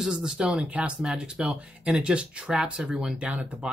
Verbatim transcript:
uses the stone and casts the magic spell, and it just traps everyone down at the bottom.